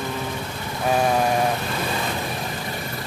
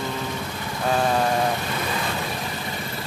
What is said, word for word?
uh,